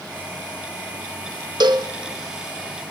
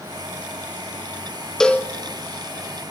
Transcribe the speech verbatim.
(no speech)